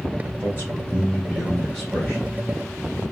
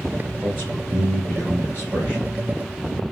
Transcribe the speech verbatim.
That's a beyond expression.